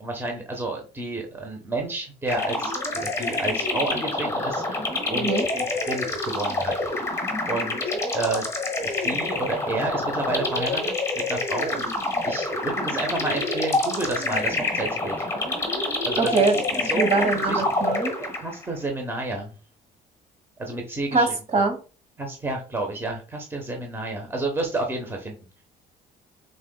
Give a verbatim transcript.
wahrscheinlich, also die ein Mensch, der als, die als Frau angetreten ist und nichts gewonnen hat. Und äh, sie oder er ist mittlerweile verheiratet mit einer Frau und ich würde das einfach mal empfehlen, google das mal, das Hochzeitsbild. Also okay, das ist wie war denn das? Caster Semenya. Also mit C geschrieben. Caster? Caster, glaube ich, ja. Caster Semenya. Also wirst du auf jeden Fall finden.